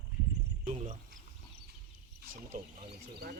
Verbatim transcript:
Jumlah. Sentong, angin sentong.